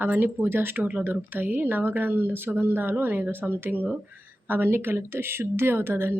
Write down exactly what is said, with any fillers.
అవన్నీ పూజా స్టోర్లో దొరుకుతాయి. నవగ్రంథ సుగంధాలు అనేది సంథింగ్ అవన్నీ కలిపితే శుద్ధి అవుతుందండి.